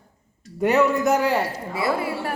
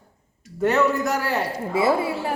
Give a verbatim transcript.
ದೇವ್ರು ಇದ್ದಾರೆ, ದೇವ್ರು ಇಲ್ಲ